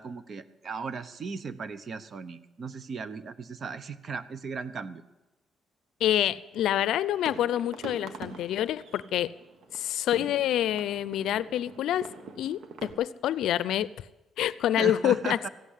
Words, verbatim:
como que ahora sí se parecía a Sonic. No sé si has visto esa, ese, ese gran cambio. Eh, la verdad no me acuerdo mucho de las anteriores porque soy de mirar películas y después olvidarme con algunas.